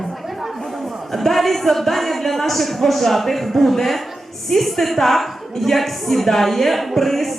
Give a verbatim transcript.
Далі завдання для наших вожатих буде сісти так, як сідає при